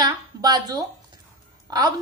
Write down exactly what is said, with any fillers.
बाजू अब